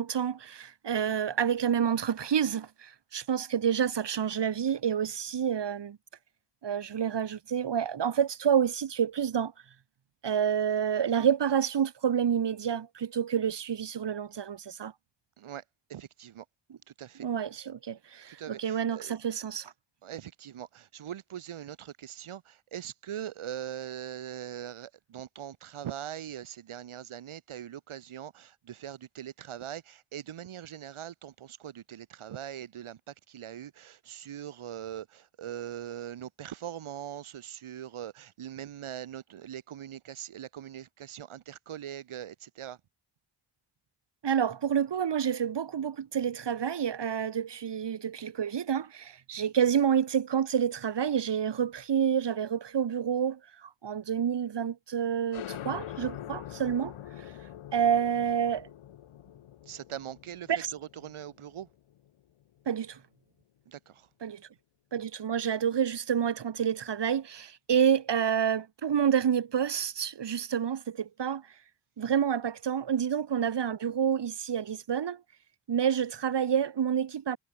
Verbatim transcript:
Temps, heu, avec la même entreprise, je pense que déjà ça te change la vie et aussi, hem, heu, je voulais rajouter ouais, en fait, toi aussi tu es plus dans, heu, la réparation de problèmes immédiats plutôt que le suivi sur le long terme, c'est ça? Ouais, effectivement, tout à fait, Ouais, c'est OK. tout à fait. OK, ouais, donc ça fait sens. Effectivement. Je voulais te poser une autre question. Est-ce que euh, dans ton travail euh, ces dernières années, tu as eu l'occasion de faire du télétravail? Et de manière générale, t'en penses quoi du télétravail et de l'impact qu'il a eu sur euh, euh, nos performances, sur euh, même euh, notre- les communications, la communication intercollègues, euh, et cetera. Alors, pour le coup, ouais, moi, j'ai fait beaucoup, beaucoup de télétravail euh, depuis, depuis le Covid, hein. J'ai quasiment été qu'en télétravail. J'ai repris, j'avais repris au bureau en deux mille vingt-trois, je crois, seulement. Euh, Ça t'a manqué le fait de pers- retourner au bureau? Pas du tout, D'accord. pas du tout, pas du tout. Moi, j'ai adoré justement être en télétravail. Et euh, pour mon dernier poste, justement, c'était pas vraiment impactant. Disons qu'on avait un bureau ici à Lisbonne, mais je travaillais, mon équipe